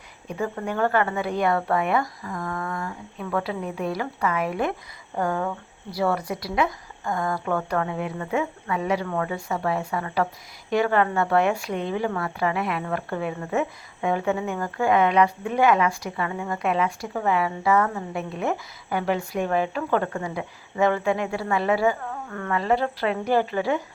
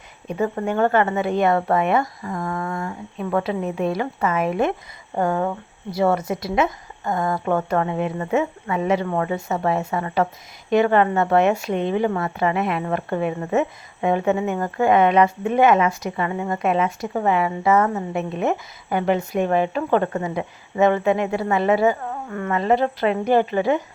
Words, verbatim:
ഇതിപ്പോൾ നിങ്ങൾ കാണുന്നൊരു ഈ അബായ ഇമ്പോർട്ടൻ്റ് നിതയിലും താഴെ ജോർജറ്റിൻ്റെ ക്ലോത്തുമാണ് വരുന്നത്. നല്ലൊരു മോഡൽസ് അബായസാണ് കേട്ടോ. ഈ ഒരു കാണുന്ന അബായ സ്ലീവിൽ മാത്രമാണ് ഹാൻഡ് വർക്ക് വരുന്നത്. അതുപോലെ തന്നെ നിങ്ങൾക്ക് ഇതിൽ എലാസ്റ്റിക്കാണ്. നിങ്ങൾക്ക് എലാസ്റ്റിക് വേണ്ടാന്നുണ്ടെങ്കിൽ ബെൽ സ്ലീവായിട്ടും കൊടുക്കുന്നുണ്ട്. അതുപോലെ തന്നെ ഇതൊരു നല്ലൊരു നല്ലൊരു ട്രെൻഡി ആയിട്ടുള്ളൊരു